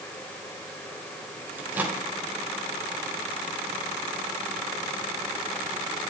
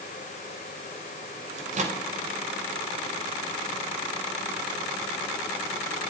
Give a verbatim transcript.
(no speech)